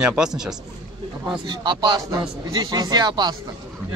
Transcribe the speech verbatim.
Не опасно сейчас? Опасно. Опасно. Здесь везде опасно.